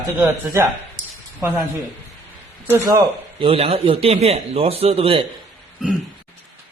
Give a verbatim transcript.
这个支架放上去，这时候有两个有垫片、螺丝，对不对？